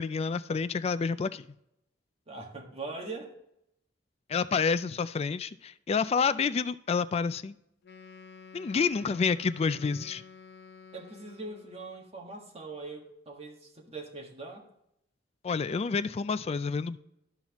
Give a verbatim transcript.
ninguém lá na frente, aquela mesma plaquinha. Tá, olha. Ela aparece na sua frente e ela fala, ah, bem-vindo. Ela para assim. Ninguém nunca vem aqui duas vezes. Eu preciso de uma informação, aí eu, talvez você pudesse me ajudar? Olha, eu não vendo informações, eu vendo